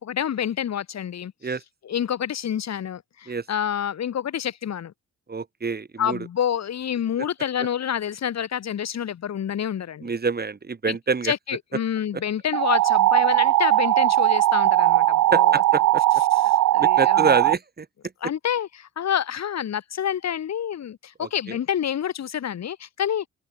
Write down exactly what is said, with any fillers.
ఒకటేమో 'Ben ten' watch అండి. Yes. ఇంకొకటి 'షిన్ చాన్' యెస్. ఆహ్, ఇంకొకటి 'శక్తిమాన్.' ఓకే. ఈ మూడు అబ్బో! ఈ మూడు తెలవనోళ్ళు నాకు తెలిసినంత వరకు ఆ జనరేషన్‌లో ఎవ్వరు ఉండనే ఉండరండి. నిజమే అండి. ఈ 'బెన్ టెన్' గా పిచ్చెక్కి హ్మ్. 'బెన్ టెన్' వాచ్ అబ్బా! ఏమన్నా అంటే ఆ 'బెన్ టెన్' షో చేస్తా ఉంటారన్నమాట. అబ్బో! అసలు అది మీకు నచ్చదా ఆహ్, అది? అంటే ఆహ్, అహా! నచ్చదంటే అండి ఓకే. ఓకే. 'బెన్ టెన్' నేను కూడా చూసేదాన్ని. కానీ